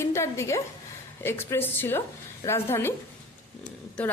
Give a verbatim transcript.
তিনটার দিকে এক্সপ্রেস ছিল রাজধানী। তো